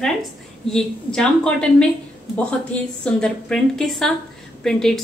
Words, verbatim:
friends, ये जाम cotton में बहुत ही सुंदर प्रिंट के साथ प्रिंटेड